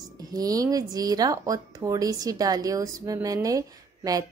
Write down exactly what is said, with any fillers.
हींग, जीरा और थोड़ी सी डाली है उसमें मैंने मेथी।